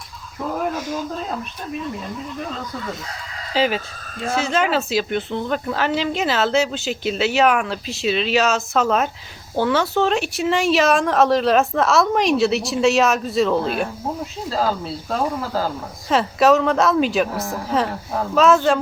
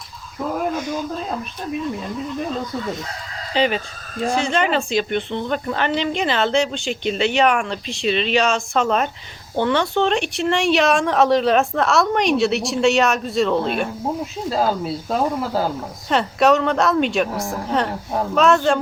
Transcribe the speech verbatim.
Şöyle dolduruyormuş da bilmiyorum. Biz böyle ısıtırız. Evet. Yağını Sizler sal. Nasıl yapıyorsunuz? Bakın annem genelde bu şekilde yağını pişirir, yağ salar. Ondan sonra içinden yağını alırlar. Aslında almayınca da bu, içinde yağ güzel oluyor. Ha, bunu şimdi almayız. Kavurma da almaz. Heh, kavurma da almayacak mısın? Ha, ha, Bazen